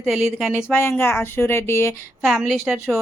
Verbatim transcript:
తెలియదు కానీ స్వయంగా Ashu Reddy family star show